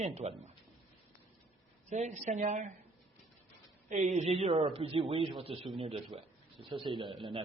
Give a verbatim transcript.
Toi-même. C'est Seigneur. Et Jésus aurait pu dire, oui, je vais te souvenir de toi. Ça, c'est la, la